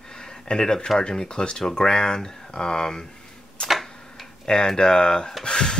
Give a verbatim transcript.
ended up charging me close to a grand. Um, and uh,